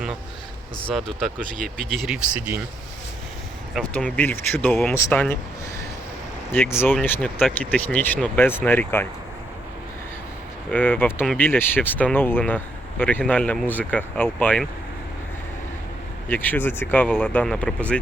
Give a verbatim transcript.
Ззаду також є підігрів сидінь. Автомобіль в чудовому стані, як зовнішньо, так і технічно, без нарікань. В автомобілі ще встановлена оригінальна музика Alpine. Якщо зацікавила дана пропозиція,